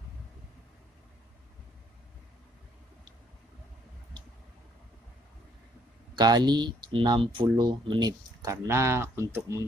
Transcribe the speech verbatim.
kali enam puluh menit, karena untuk